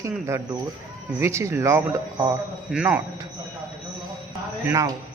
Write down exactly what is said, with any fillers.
the door which is locked or not. Now